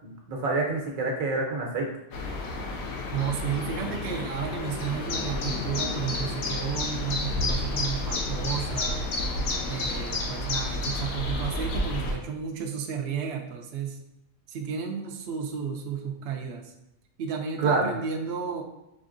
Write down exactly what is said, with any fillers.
No sabía que ni siquiera que era con aceite. No, sí, fíjate que ahora que mencionas lo de la cultura con el crucigrama, con pastosa, aceite, porque de hecho mucho eso se riega, entonces sí tienen sus su, su, sus caídas. Y también estaba Claro. aprendiendo